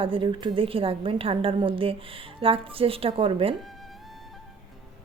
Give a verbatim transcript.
তাদের একটু দেখে রাখবেন, ঠান্ডার মধ্যে রাখতে চেষ্টা করবেন।